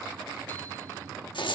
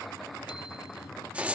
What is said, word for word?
(no speech)